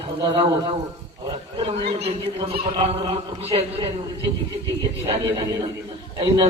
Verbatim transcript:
Ahora, pero me entiendo cuando parlamos de una profesión,